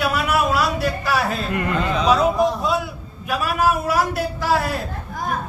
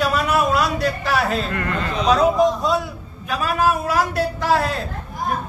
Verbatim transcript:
जमाना उड़ान देखता है, परों को खोल जमाना उड़ान देखता है।